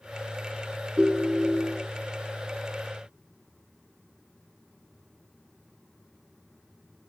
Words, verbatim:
(no speech)